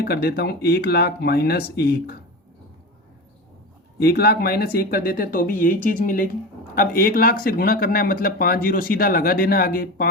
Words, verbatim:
कर देता हूँ एक लाख माइनस एक, एक लाख माइनस एक कर देते हैं तो भी यही चीज़ मिलेगी। अब एक लाख से गुणा करना है मतलब पाँच जीरो सीधा लगा देना आगे,